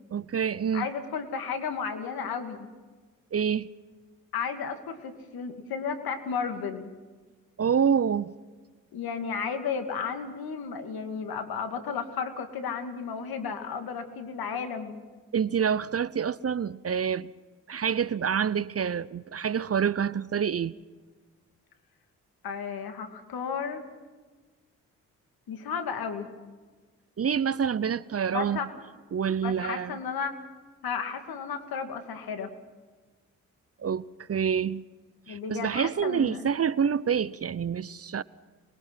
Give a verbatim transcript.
اوكي. امم. عايزه ادخل في حاجه معينه قوي. ايه؟ عايزه ادخل في الس- السلسله بتاعت مارفل. اوه. يعني عايزه يبقى عندي م- يعني يبقى ابقى بطله خارقه كده، عندي موهبه اقدر افيد العالم. انتي لو اخترتي اصلا آه، حاجة تبقى عندك، آه، حاجة خارقة، هتختاري ايه؟ آه هختار. دي صعبه قوي. ليه مثلا بين بس الطيران بس وال حاسه ان انا حاسه ان انا هختار ابقى ساحره. اوكي. بس بجد بحس حاسه ان ان السحر كله فيك، يعني مش